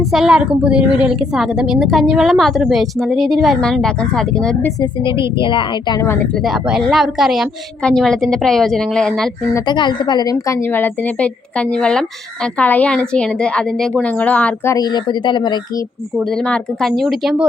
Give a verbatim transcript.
എല്ലാവർക്കും പുതിയൊരു വീഡിയോയിലേക്ക് സ്വാഗതം. ഇന്ന് കഞ്ഞിവെള്ളം മാത്രം ഉപയോഗിച്ച് നല്ല രീതിയിൽ വരുമാനം ഉണ്ടാക്കാൻ സാധിക്കുന്ന ഒരു ബിസിനസ്സിൻ്റെ ഡീറ്റെയിൽ ആയിട്ടാണ് വന്നിട്ടുള്ളത്. അപ്പോൾ എല്ലാവർക്കും അറിയാം കഞ്ഞിവെള്ളത്തിൻ്റെ പ്രയോജനങ്ങൾ. എന്നാൽ ഇന്നത്തെ കാലത്ത് പലരും കഞ്ഞിവെള്ളത്തിനെ പറ്റി കഞ്ഞിവെള്ളം കളയാണ് ചെയ്യണത്. അതിൻ്റെ ഗുണങ്ങളോ ആർക്കും അറിയില്ല. പുതിയ തലമുറയ്ക്ക് കൂടുതലും ആർക്കും കഞ്ഞി കുടിക്കാൻ